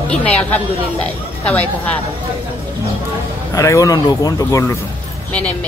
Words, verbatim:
Inna alhamdulillah tawai ko haɗo. Aɗa wonon ɗo ko on to golluto. Menen